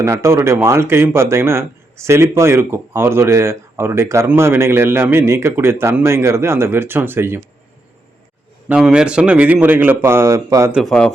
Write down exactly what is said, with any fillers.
நட்டவருடைய வாழ்க்கையும் பார்த்தீங்கன்னா செழிப்பாக இருக்கும். அவருடைய அவருடைய கர்ம வினைகள் எல்லாமே நீக்கக்கூடிய தன்மைங்கிறது அந்த விருட்சம் செய்யும். நம்ம மேற் சொன்ன விதிமுறைகளை பா பார்த்து ஃபா